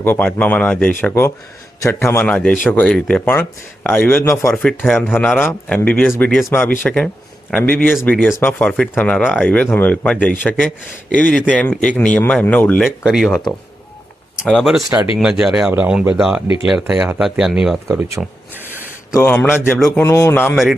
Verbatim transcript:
શકો, પાંચમામાં ના જઈ શકો, છઠ્ઠામાં ના જઈ શકો. એ રીતે પણ આયુર્વેદમાં ફોરફિટ થનારા એમબીબીએસ બીડીએસમાં આવી શકે, એમબીબીએસ બીડીએસમાં ફોરફિટ થનારા આયુર્વેદ હોમિયોપેથમાં જઈ શકે. એવી રીતે એમ એક નિયમમાં એમનો ઉલ્લેખ કર્યો હતો. બરાબર, સ્ટાર્ટિંગમાં જ્યારે આ રાઉન્ડ બધા ડિક્લેર થયા હતા ત્યારની વાત કરું છું. તો હમણાં જે લોકોનું નામ મેરિટ